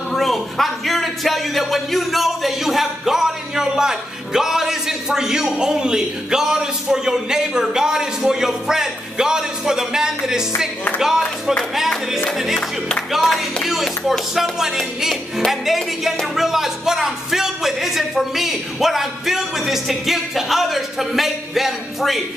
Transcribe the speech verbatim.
room. I'm here to tell you that when you know that you have God in your life, God isn't for you only. God is for your neighbor. God is for your friend. God is for the man that is sick. God is for the man that is in an issue. God in you is for someone in need. And they begin to realize what I'm filled with isn't for me. What I'm filled with is to give to others to make them free.